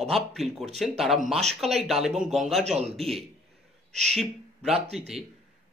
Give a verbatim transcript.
অভাব ফিল করছেন তারা মাসকালাই ডাল এবং গঙ্গা জল দিয়ে শিবরাত্রিতে